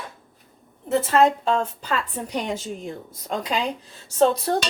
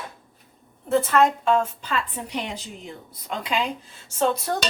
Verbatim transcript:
the type of pots and pans you use, okay? So two